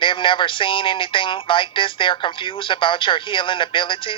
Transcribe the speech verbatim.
They've never seen anything like this. They're confused about your healing abilities.